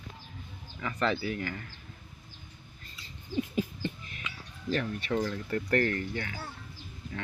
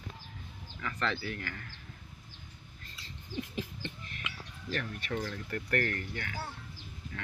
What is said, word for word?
อ่ะใส่ดีไงยังมีโชว์อะไรตื้อๆอย่าง